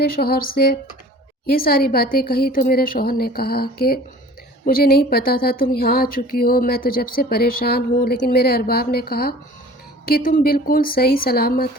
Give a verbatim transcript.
शौहर से ये सारी बातें कही तो मेरे शौहर ने कहा कि मुझे नहीं पता था तुम यहाँ आ चुकी हो, मैं तो जब से परेशान हूँ। लेकिन मेरे अरबाब ने कहा कि तुम बिल्कुल सही सलामत